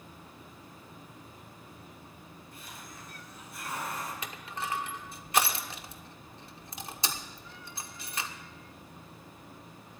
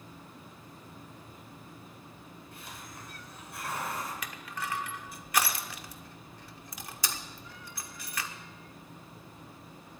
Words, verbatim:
(no speech)